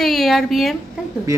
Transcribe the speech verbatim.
এআরবিএম, তাই তো?